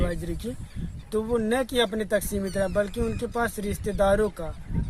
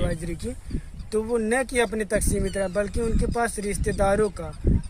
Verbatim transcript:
advisory की, तो वो न कि अपने तक सीमित रहा बल्कि उनके पास रिश्तेदारों का